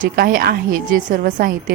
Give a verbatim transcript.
जे काही आहे जे सर्व साहित्य